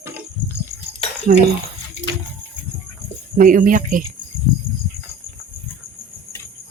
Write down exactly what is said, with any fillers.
May, may umiyak eh.